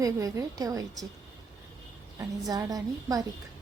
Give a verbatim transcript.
वेगवेगळे ठेवायचे आणि जाड आणि बारीक.